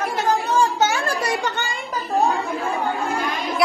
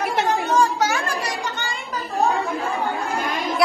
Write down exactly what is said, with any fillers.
Paano kayo pakain ba to?